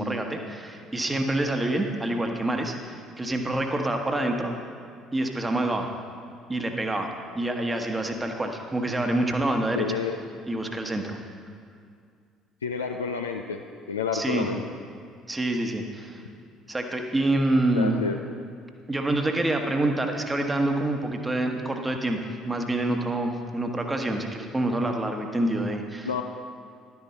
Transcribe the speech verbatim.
regate y siempre le sale bien, al igual que Mares, que él siempre recortaba para adentro y después amagaba y le pegaba y, y así lo hace tal cual, como que se abre mucho a la banda derecha y busca el centro. Tiene largo en la mente. Tiene largo sí, sí, sí, sí, exacto. Y mmm, yo pronto te quería preguntar, es que ahorita ando como un poquito de, corto de tiempo, más bien en, otro, en otra ocasión, si quieres podemos hablar largo y tendido de... No.